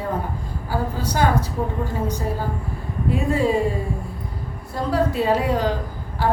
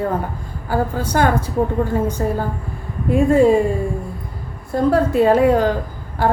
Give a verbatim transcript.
வேண்டாம், அதை ஃப்ரெஷ்ஷாக அரைச்சி போட்டு கூட நீங்கள் செய்யலாம். இது செம்பருத்தி இலைய